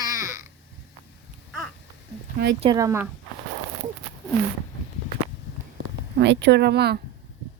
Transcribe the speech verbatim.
May itsura mo. Hmm. May itsura mo.